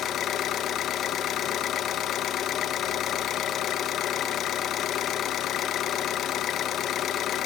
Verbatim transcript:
(no speech)